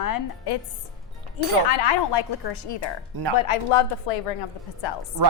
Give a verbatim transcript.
It's even so, I, I don't like licorice either, no. but I love the flavoring of the pizzelles. Right.